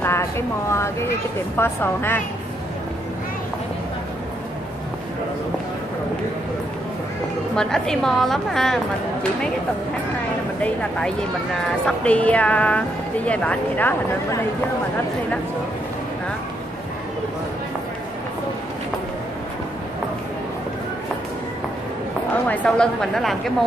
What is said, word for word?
Là cái mò cái cái tiệm Fossil ha. Mình ít đi mall lắm ha, mình chỉ mấy cái tuần tháng hai là mình đi là tại vì mình à, sắp đi à, đi giai bản gì đó, thành nên mới đi chứ mình ít đi đó. Đó. Ở ngoài sau lưng mình nó làm cái môn